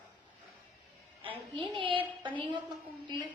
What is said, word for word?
Ang init, paningot na kumplit.